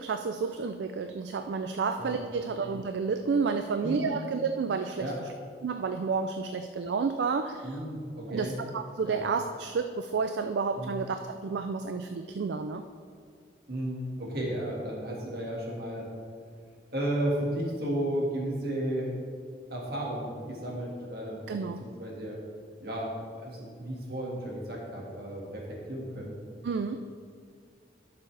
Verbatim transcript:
krasse Sucht entwickelt und ich habe meine Schlafqualität hat darunter gelitten, meine Familie hat gelitten, weil ich schlecht Ja. geschlafen habe, weil ich morgens schon schlecht gelaunt war. Mhm, Und das war okay. quasi so der erste Schritt, bevor ich dann überhaupt dran gedacht habe: „Wie machen wir's eigentlich für die Kinder“, ne? Mhm, okay, ja, dann hast du da ja schon mal, äh, für dich so gewisse Erfahrungen gesammelt, ähm, Genau. beziehungsweise, ja, hast du, wie ich's vorhin schon gesagt habe, äh, reflektieren können. Mhm.